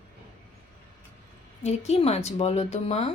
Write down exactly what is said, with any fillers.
এটা কি মাছ বলো তো মা?